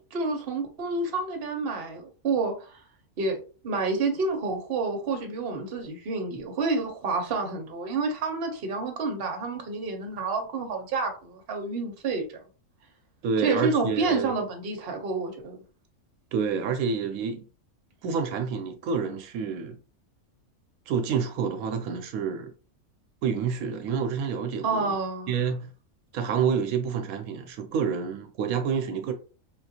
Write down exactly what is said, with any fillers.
就是从供应商那边买货，也买一些进口货，或许比我们自己运也会划算很多，因为他们的体量会更大，他们肯定也能拿到更好的价格，还有运费这样。这对，也是一种而且变相的本地采购，我觉得。对，而且也也部分产品你个人去做进出口的话，它可能是不允许的，因为我之前了解过，一啊，些在韩国有一些部分产品是个人国家不允许你个